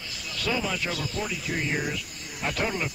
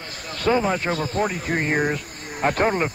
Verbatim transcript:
so much over forty-two years, a total of